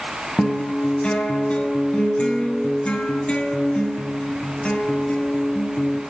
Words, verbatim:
(no speech)